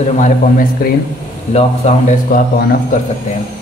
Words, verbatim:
जो हमारे फ़ोन में स्क्रीन लॉक साउंड है इसको आप ऑन ऑफ कर सकते हैं।